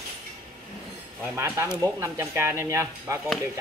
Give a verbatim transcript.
Rồi mã tám mươi mốt năm trăm k anh em nha, ba con đều